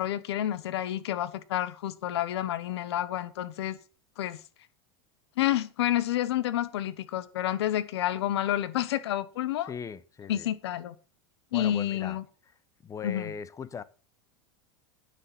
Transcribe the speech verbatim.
quieren hacer ahí que va a afectar justo la vida marina, el agua. Entonces, pues, eh, bueno, esos ya son temas políticos, pero antes de que algo malo le pase a Cabo Pulmo, sí, sí, sí. visítalo. Bueno, pues Y, mira, ujú. pues escucha,